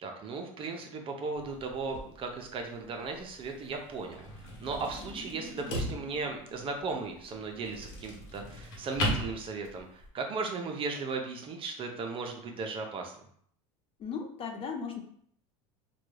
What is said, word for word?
Так, ну, в принципе, по поводу того, как искать в интернете советы, я понял. Но а в случае, если, допустим, мне знакомый со мной делится каким-то сомнительным советом, как можно ему вежливо объяснить, что это может быть даже опасно? Ну, тогда можно